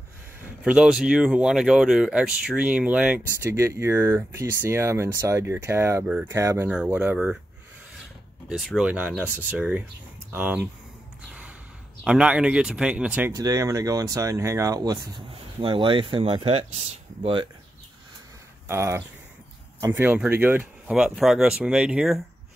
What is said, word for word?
For those of you who want to go to extreme lengths to get your P C M inside your cab or cabin or whatever, it's really not necessary. Um, I'm not going to get to painting the tank today. I'm going to go inside and hang out with my wife and my pets, but uh, I'm feeling pretty good about the progress we made here.